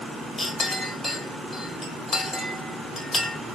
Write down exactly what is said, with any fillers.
(no speech)